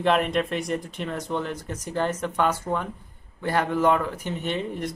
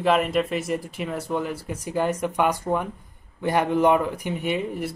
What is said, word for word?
got interface here to theme as well. As you can see guys, the first one we have a lot of theme here. You just